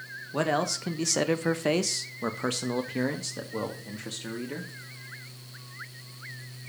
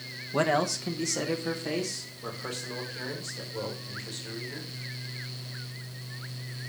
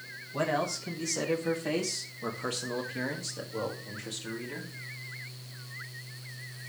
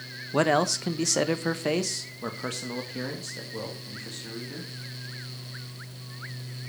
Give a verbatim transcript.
What else can be said of her face or personal appearance that will interest a reader?